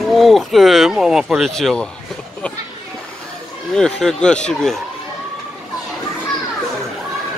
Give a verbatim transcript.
Ух ты, мама полетела. Нифига себе.